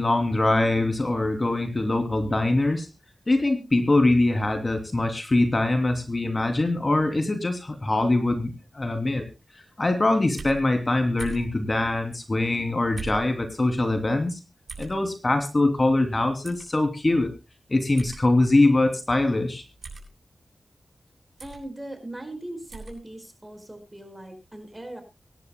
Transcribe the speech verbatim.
long drives or going to local diners. Do you think people really had as much free time as we imagine, or is it just Ho- Hollywood uh, myth? I'd probably spend my time learning to dance, swing, or jive at social events, and those pastel colored houses, so cute. It seems cozy but stylish. And the nineteen seventies also feel like an era